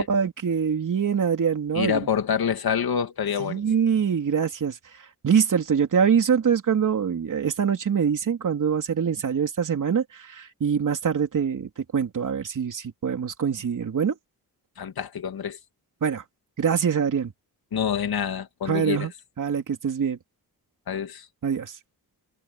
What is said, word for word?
Ah, qué bien, Adrián. No, Ir a yo- aportarles algo estaría buenísimo. sí, gracias. Listo, listo. Yo te aviso entonces cuando esta noche me dicen cuándo va a ser el ensayo de esta semana y más tarde te, te cuento a ver si, si podemos coincidir. Bueno, Fantástico, Andrés. bueno, gracias, Adrián. No, de nada, cuando Bueno, quieras. vale, que estés bien. Adiós. Adiós.